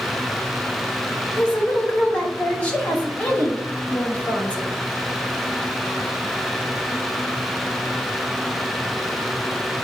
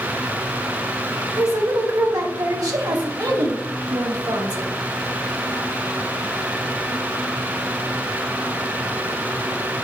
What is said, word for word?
There's a little girl back there and she hasn't any, mourned Phronsie.